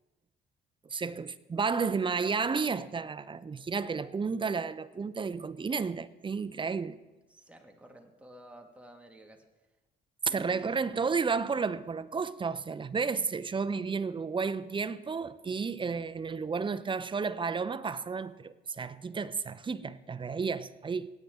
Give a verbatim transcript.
O sea, que van desde Miami hasta, imagínate, la punta, la, la punta del continente. Es increíble. Se recorren toda, toda América casi. Se recorren todo y van por la, por la costa, o sea, las ves. Yo viví en Uruguay un tiempo y eh, en el lugar donde estaba yo, La Paloma, pasaban, pero cerquita, cerquita, las veías ahí.